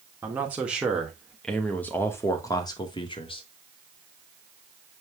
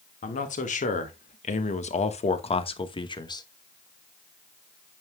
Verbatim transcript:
I'm not so sure. Amory was all for classical features.